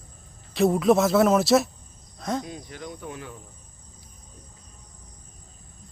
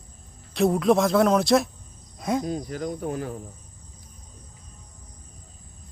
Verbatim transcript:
কেউ উঠলো বাঁশ বাগানে মনে হচ্ছে? হ্যাঁ সেরকম তো মনে হলো।